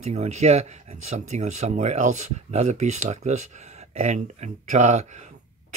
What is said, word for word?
something on here and something on somewhere else, another piece like this, and and try